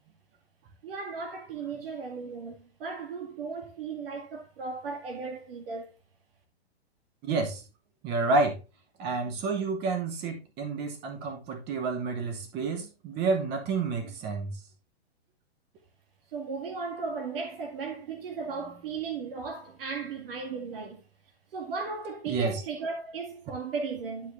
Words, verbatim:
You are not a teenager anymore, but you don't feel like a proper adult either. Yes, you're right. And so you can sit in this uncomfortable middle space where nothing makes sense. So, moving on to our next segment, which is about feeling lost and behind in life. So, one of the biggest Yes, triggers is comparison.